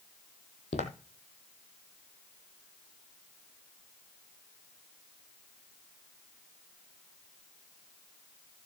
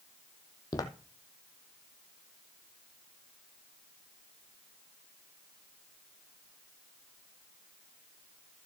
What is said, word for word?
(no speech)